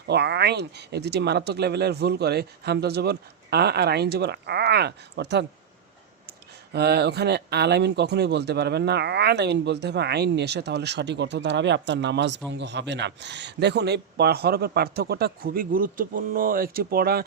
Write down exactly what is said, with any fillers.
ও আইন এই দুটি মারাত্মক লেভেলের ভুল করে হামজা জবর আ আর আইন জবর আ, অর্থাৎ ওখানে আলামিন কখনোই বলতে পারবেন না, আলামিন বলতে হবে আইন নিয়ে এসে, তাহলে সঠিক অর্থ দাঁড়াবে আপনার নামাজ ভঙ্গ হবে না। দেখুন এই হরফের পার্থক্যটা খুবই গুরুত্বপূর্ণ একটি পড়া।